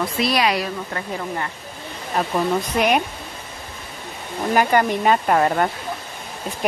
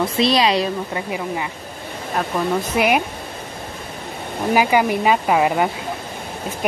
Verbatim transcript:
Sí, ellos nos trajeron a, a conocer una caminata, ¿verdad?